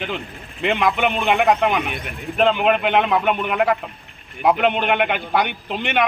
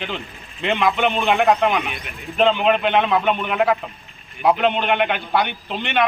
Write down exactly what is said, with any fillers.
మేము మబ్బుల మూడు గంటలకు వస్తామన్నా. ఇద్దరు మొగడ పిల్లలు మబ్బుల మూడు గంటలకు వస్తాం. మబ్బుల మూడు గంటలకు వచ్చి పది తొమ్మిది